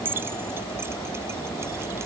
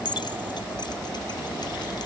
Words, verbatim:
(no speech)